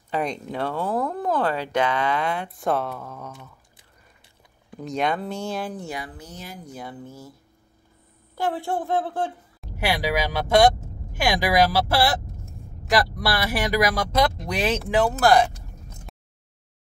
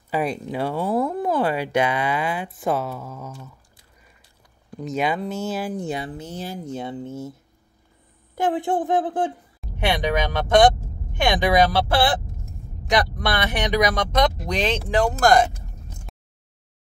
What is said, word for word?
Alright, no more, that's all. Yummy and yummy and yummy. That was all very good. Hand around my pup, hand around my pup. Got my hand around my pup, we ain't no mutt.